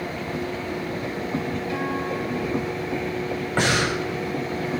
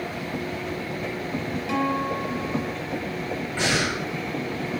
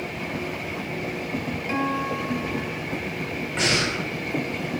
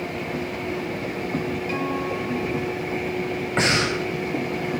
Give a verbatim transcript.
(no speech)